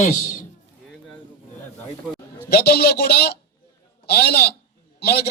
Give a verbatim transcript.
గతంలో కూడా ఆయన మన